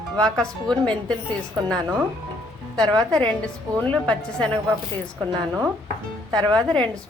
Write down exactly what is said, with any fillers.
ఒక స్పూన్ మెంతులు తీసుకున్నాను, తర్వాత రెండు స్పూన్లు పచ్చిశనగపప్పు తీసుకున్నాను, తర్వాత రెండు